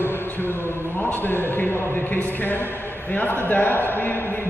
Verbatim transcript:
to launch the Halo, the K-Scan, and after that we, we